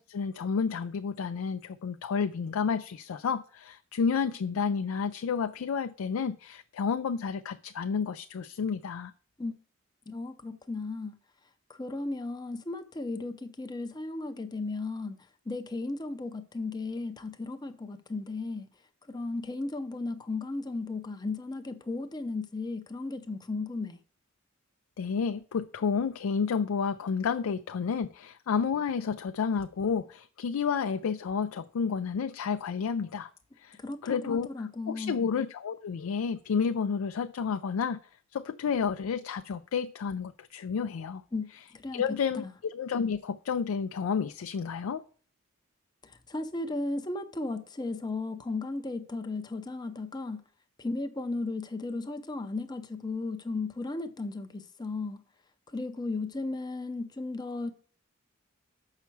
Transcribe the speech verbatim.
쓰는 전문 장비보다는 조금 덜 민감할 수 있어서 중요한 진단이나 치료가 필요할 때는 병원 검사를 같이 받는 것이 좋습니다. 음. 어, 그렇구나. 그러면 스마트 의료기기를 사용하게 되면 내 개인정보 같은 게 다 들어갈 것 같은데 그런 개인정보나 건강정보가 안전하게 보호되는지 그런 게 좀 궁금해. 네, 보통 개인정보와 건강 데이터는 암호화해서 저장하고 기기와 앱에서 접근 권한을 잘 관리합니다. 그렇다고 그래도 혹시 하더라고. 모를 경우를 위해 비밀번호를 설정하거나 소프트웨어를 자주 업데이트하는 것도 중요해요. 음, 이런 점, 그래야겠다. 이런 점이 걱정되는 경험이 있으신가요? 사실은 스마트워치에서 건강 데이터를 저장하다가 비밀번호를 제대로 설정 안 해가지고 좀 불안했던 적이 있어. 그리고 요즘은 좀 더